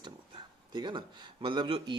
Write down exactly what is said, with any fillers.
होता है, ठीक है ना। मतलब जो